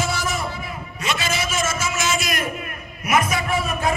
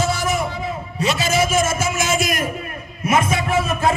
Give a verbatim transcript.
ఒకరోజు రథం లాగి మరుసటి రోజు